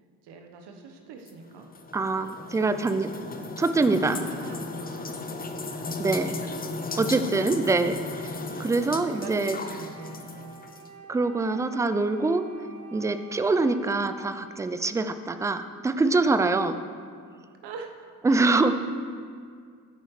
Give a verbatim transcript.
이제 나셨을 수도 있으니까. 아 제가 작년 첫째입니다. 네. 어쨌든 네. 그래서 이제 그러고 나서 다 놀고 인제 피곤하니까 다 각자 인제 집에 갔다가 다 근처 살아요. 그래서